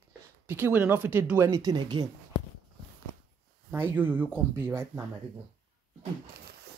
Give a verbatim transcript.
Pikin will not fit to do anything again. Now you you you come be right now, my people.